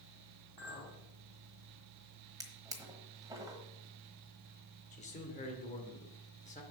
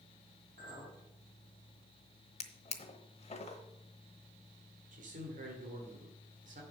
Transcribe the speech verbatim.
She soon heard the door move.